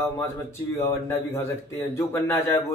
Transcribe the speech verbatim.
मांस मच्छी भी खाओ, अंडा भी खा सकते हैं, जो करना चाहे वो